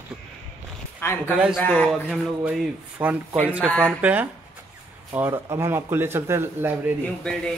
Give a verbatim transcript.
okay guys, तो अभी हम लोग वही फ्रंट कॉलेज के फ्रंट पे हैं और अब हम आपको ले चलते हैं लाइब्रेरी।